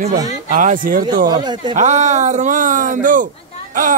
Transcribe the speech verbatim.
Ah, cierto. Armando.